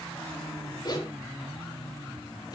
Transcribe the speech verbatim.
(no speech)